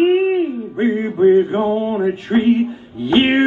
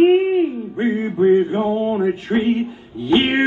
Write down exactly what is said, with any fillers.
We breathe on a tree. You